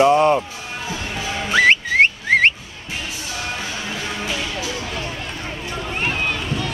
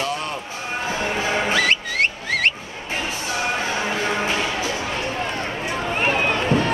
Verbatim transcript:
job.